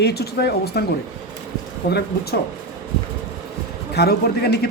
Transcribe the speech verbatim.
এই উচ্চতায় অবস্থান করে। কথাটা বুঝছো? খাড়া উপর দিকে নিক্ষেপ